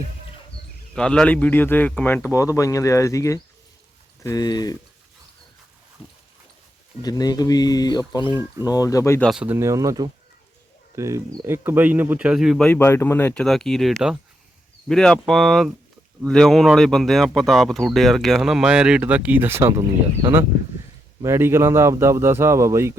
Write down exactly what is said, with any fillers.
ਕੱਲ੍ਹ ਵਾਲੀ ਵੀਡੀਓ 'ਤੇ ਕਮੈਂਟ ਬਹੁਤ ਬਾਈਆਂ ਦੇ ਆਏ ਸੀਗੇ ਅਤੇ ਜਿੰਨੇ ਕੁ ਵੀ ਆਪਾਂ ਨੂੰ ਨੌਲੇਜ ਆ ਬਾਈ ਦੱਸ ਦਿੰਦੇ ਆ ਉਹਨਾਂ 'ਚੋਂ। ਅਤੇ ਇੱਕ ਬਾਈ ਨੇ ਪੁੱਛਿਆ ਸੀ ਵੀ ਬਾਈ ਵਾਈਟਮਨ ਐਚ ਦਾ ਕੀ ਰੇਟ ਆ। ਵੀਰੇ ਆਪਾਂ ਲਿਆਉਣ ਵਾਲੇ ਬੰਦੇ ਆ, ਆਪਾਂ ਤਾਂ ਆਪ ਤੁਹਾਡੇ ਵਰਗੇ ਹੈ ਨਾ, ਮੈਂ ਰੇਟ ਦਾ ਕੀ ਦੱਸਾਂ ਤੁਹਾਨੂੰ ਯਾਰ ਹੈ ਨਾ। ਮੈਡੀਕਲਾਂ ਦਾ ਆਪਦਾ ਆਪਦਾ ਹਿਸਾਬ ਆ ਬਾਈ।